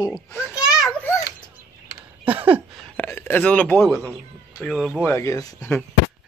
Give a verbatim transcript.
Look out! There's a little boy with him. Like a little boy, I guess.